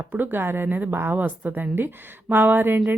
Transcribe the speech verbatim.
అప్పుడు గారె అనేది బాగా వస్తుందండి. మా వారు ఏంటంటే